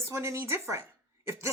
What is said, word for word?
one any different. If this